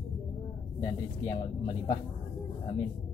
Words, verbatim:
dan rezeki yang melimpah. Amin.